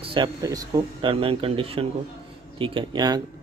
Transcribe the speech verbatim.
Accept इसको term and condition को, ठीक है। यहाँ